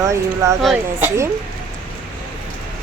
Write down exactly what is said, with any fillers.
ఈ వ్లాగ్ అనేసి